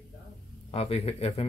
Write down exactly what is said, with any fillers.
आप F M